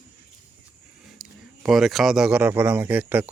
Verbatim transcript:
পরে খাওয়া দাওয়া করার পর আমাকে একটা